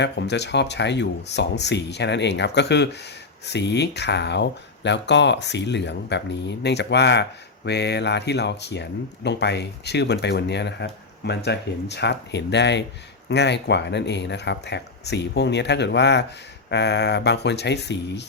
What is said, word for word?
ผมจะชอบใช้อยู่สองสีแค่นั้นเองครับก็คือสีขาวแล้วก็สีเหลืองแบบนี้เนื่องจากว่าเวลาที่เราเขียนลงไปชื่อบนไปวันนี้นะฮะมันจะเห็นชัดเห็นได้ง่ายกว่านั่นเองนะครับแท็กสีพวกนี้ถ้าเกิดว่าบางคนใช้สี